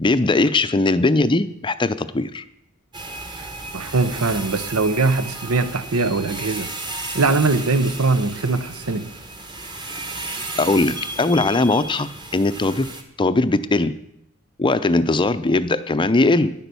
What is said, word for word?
بيبدأ يكشف إن البنية دي محتاجة تطوير. مفهوم فعلا، بس لو الجهة حدثت البنية التحتية أو الأجهزة، إيه العلامة اللي تبين بسرعة إن الخدمة اتحسنت؟ أقول لك، أول علامة واضحة إن الطوابير الطوابير بتقل، وقت الانتظار بيبدأ كمان يقل،